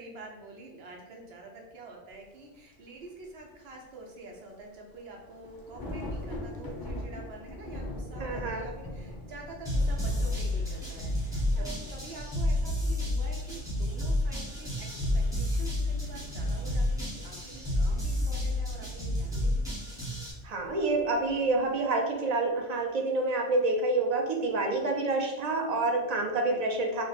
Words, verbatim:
सही बात बोली। आजकल ज़्यादातर क्या होता है कि लेडीज़ के साथ ख़ास तौर से ऐसा होता है, जब कोई आपको कोऑपरेट नहीं करता तो चिड़चिड़ापन है ना, या गुस्सा आ हाँ, जाता है, या हाँ। फिर ज़्यादातर गुस्सा बच्चों पे ही चलता है। तो कभी आपको ऐसा फ़ील हुआ है कि दोनों साइड की एक्सपेक्टेशंस कई बार ज़्यादा हो जाती है कि आपके लिए काम भी इम्पोर्टेंट है और आपके लिए फैमिली भी? हाँ, ये अभी अभी हाल के फिलहाल हाल के दिनों में आपने देखा ही होगा कि दिवाली का भी रश था और काम का भी प्रेशर था।